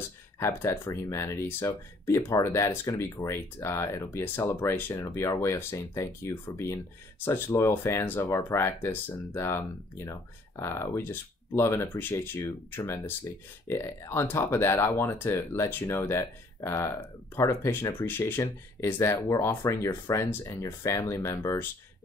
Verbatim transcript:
Habitat for Humanity. So be a part of that. It's going to be great. Uh, it'll be a celebration. It'll be our way of saying thank you for being such loyal fans of our practice. And, um, you know, uh, we just love and appreciate you tremendously. On top of that, I wanted to let you know that uh, part of patient appreciation is that we're offering your friends and your family members